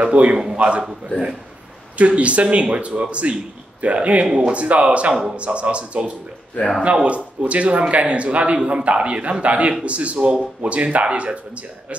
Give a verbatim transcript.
多元文化这部分，对，就以生命为主，而不是以对啊，因为我我知道，像我嫂嫂是邹族的，对啊，那我我接触他们概念的时候，他例如他们打猎，他们打猎不是说我今天打猎起来存起来，而是